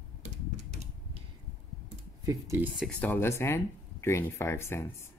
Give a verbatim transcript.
fifty-six dollars and twenty-five cents.